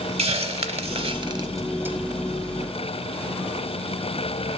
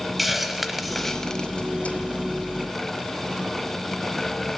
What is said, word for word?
(no speech)